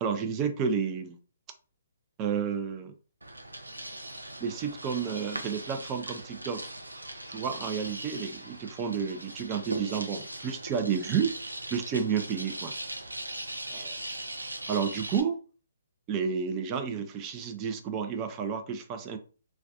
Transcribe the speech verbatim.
Alors, je disais que les, euh, les sites comme, euh, les plateformes comme TikTok, tu vois, en réalité, les, ils te font de, du truc en te disant, bon, plus tu as des vues, plus tu es mieux payé, quoi. Alors, du coup, les, les gens, ils réfléchissent, ils se disent que bon, il va falloir que je fasse un